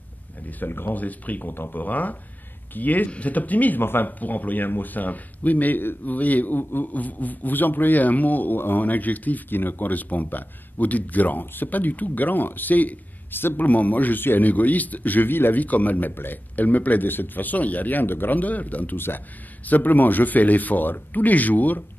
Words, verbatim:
un des seuls grands esprits contemporains, qui est cet optimisme, enfin, pour employer un mot simple. Oui, mais vous voyez, vous, vous, vous employez un mot, un adjectif qui ne correspond pas. Vous dites grand. C'est pas du tout grand. C'est simplement, moi, je suis un égoïste, je vis la vie comme elle me plaît. Elle me plaît de cette façon, il n'y a rien de grandeur dans tout ça. Simplement, je fais l'effort tous les jours